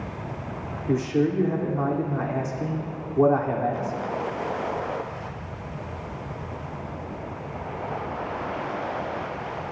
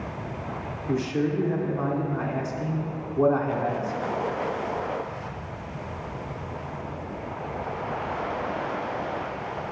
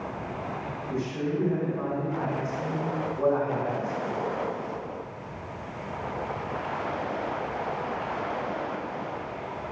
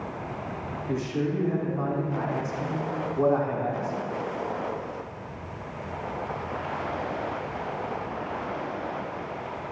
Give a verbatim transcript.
You're sure you have invited my asking what I have asked?